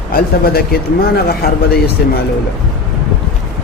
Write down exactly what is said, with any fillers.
الته به د کتمان هغه حربه د استعمالوله